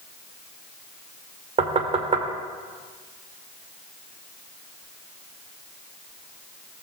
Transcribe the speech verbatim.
(no speech)